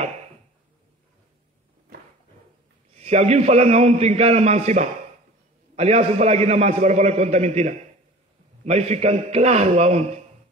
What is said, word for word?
Si alguien fala ngayon tingka naman siba, alias palagi naman siba para kontamintina. May fikan klaro aon.